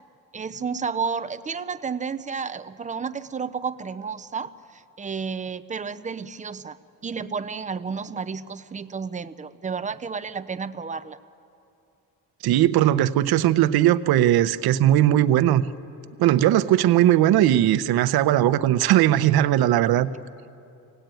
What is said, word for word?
Es un sabor, tiene una tendencia, perdón, una textura un poco cremosa, eh, pero es deliciosa. Y le ponen algunos mariscos fritos dentro. De verdad que vale la pena probarla. Sí, por lo que escucho es un platillo pues que es muy muy bueno. Bueno, yo lo escucho muy muy bueno y se me hace agua la boca cuando solo imaginármelo, la verdad.